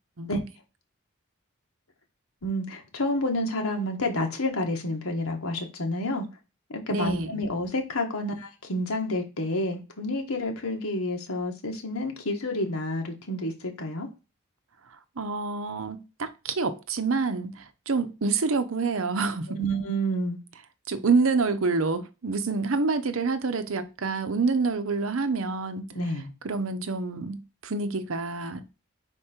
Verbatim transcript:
네. 음 처음 보는 사람한테 낯을 가리시는 편이라고 하셨잖아요. 이렇게 네. 만남이 어색하거나 긴장될 때 분위기를 풀기 위해서 쓰시는 기술이나 루틴도 있을까요? 어 딱히 없지만 좀 웃으려고 해요. 음. 좀 웃는 얼굴로 무슨 한마디를 하더라도 약간 웃는 얼굴로 하면 네. 그러면 좀 분위기가